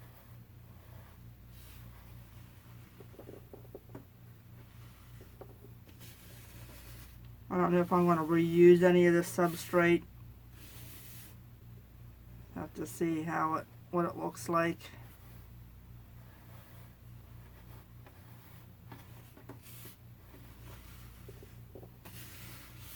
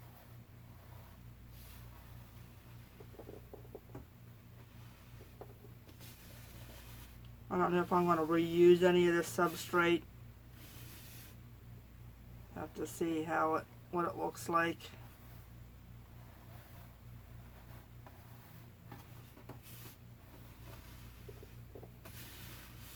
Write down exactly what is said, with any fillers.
I don't know if I'm going to reuse any of this substrate. Have to see how it, what it looks like.